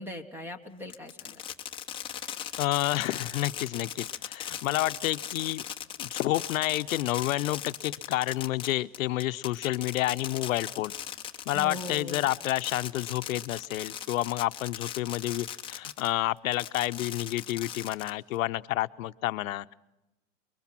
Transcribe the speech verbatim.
आहे का? याबद्दल काय सांगाल? अ, नक्कीच, नक्कीच. मला वाटतंय की झोप नाही यायचे नव्व्याण्णव टक्के कारण म्हणजे ते म्हणजे सोशल मीडिया आणि मोबाईल फोन. मला वाटतंय जर हो. आपल्याला शांत झोप येत नसेल किंवा मग आपण झोपेमध्ये वि अ, आपल्याला काय बी निगेटिव्हिटी म्हणा किंवा नकारात्मकता म्हणा